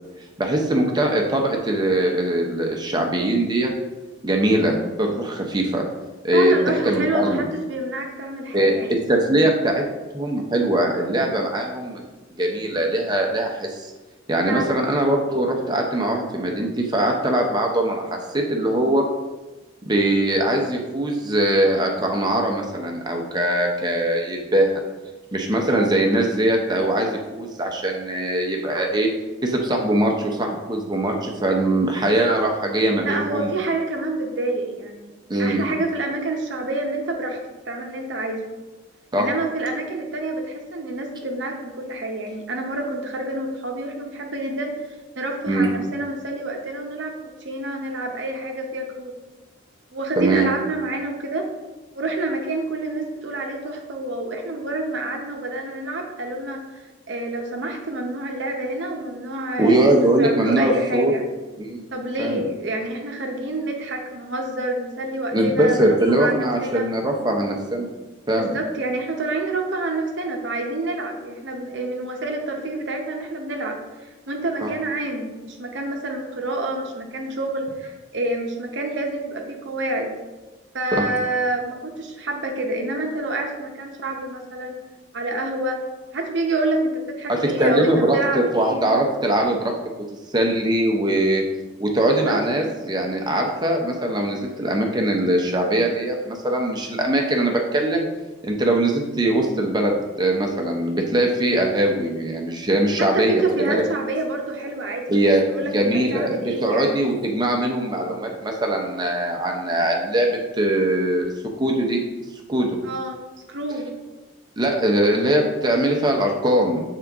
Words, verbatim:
باحس مجت طبقة ال ال الشعبيين ديّة جميلة، الروح خفيفة، آآ فعلًا الضحكة روحهم من حلوة، ما القلب. حدش بيمنعك تعمل حاجة. آآ التسلية بتاعتهم حلوة، اللعبة معاهم جميلة، ليها ليها حِس. يعني مثلًا فعلًا. أنا برضه رُحت قعدت مع واحد في مدينتي، فقعدت ألعب معاه دومنة، حسّيت اللي هو بي عايز يفوز كأمعرة مثلًا أو ك ك يتباهى، مش مثلًا زي الناس ديّة أو عايز يفوز عشان يبقى إيه، كسب صاحبه ماتش وصاحبه كسبه ماتش، فالحياة رايحة جاية ما لأ، هو في بينهم. حاجة كمان بتضايق، يعني أحلى حاجة في إمم. الأماكن الشعبية إن أنت براحتك تعمل اللي أنت عايزه، إنما في صح. الأماكن التانية بتحس إن الناس بتمنعك من كل حاجة. يعني أنا مرّة كنت خارجة أنا وصحابي وإحنا بنحب جدًا نرفّه عن نفسنا إمم. ونسلي وقتنا ونلعب كوتشينة، نلعب أي حاجة فيها كروت، واخدين ألعابنا تمام. معانا وكده، ورُحنا مكان كل الناس بتقول عليه تحفة وواو، إحنا مجرد ما قعدنا وبدأنا نلعب قالوا لنا آآ لو سمحت ممنوع اللعب هنا وممنوع إن ويقعد أنتم يقول لِك تعملوا ممنوع أي حاجة. الصوت. إمم، طب ليه؟ فاهمِك. يعني إحنا خارجين نضحك، نهزر، نسلي وقتنا، نتبسط، اللي نرفّه هو عن إحنا نفسنا. عشان نرفّه عن نفسنا، بالضبط، فعلًا. يعني إحنا طالعين نرفّه عن نفسنا، فعايزين نلعب، إحنا بن من وسائل الترفيه بتاعتنا إن إحنا بنلعب، وأنت مكان صح. عام، مش مكان مثلًا قراءة، مش مكان شغل، آآ مش مكان لازم يبقى فيه قواعد. صح. فما كنتش حابة كده، إنما أنت لو قاعد في مكان شعبي مثلًا على قهوة، ما حدش بييجي يقول لك أنت بتضحك ليه أو أنت هتتكلمي بتلعب براحتِك ليه. وهتعرفي تلعبي براحتِك وتتسلي و وتقعدي مع بالضبط. ناس يعني عارفة مثلًا لو نزلتِ الأماكن الشعبية ديّة مثلًا مش الأماكن أنا باتكلم أنتِ لو نزلتِ وسط البلد مثلًا بتلاقي في قهاوي، يعني مش هي مش حتى في شعبية خدي كافيهات بالِك. شعبية برضه حلوة عادي، ما حدش هي بيقول لك أنت جميلة، بتعمل إيه بتقعدي يعني. وتجمعي منهم معلومات مثلًا عن لعبة سكودو دي، سكودو. آه، سكرو. لأ، اللي هي بتعملي فيها الأرقام.